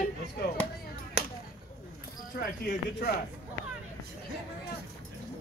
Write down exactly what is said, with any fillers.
Let's go. Good try, Kia. Good try.